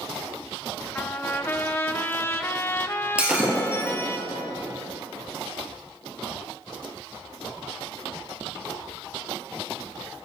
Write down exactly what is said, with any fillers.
(no speech)